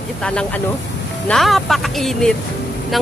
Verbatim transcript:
Kita ng ano, napakainit.